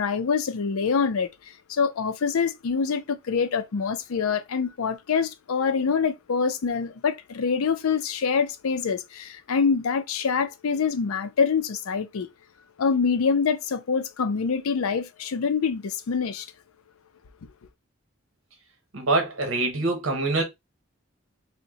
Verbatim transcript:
drivers rely on it. So offices use it to create atmosphere, and podcast or you know like personal, but radio fills shared spaces, and that shared spaces matter in society. A medium that supports community life shouldn't be diminished. But radio communal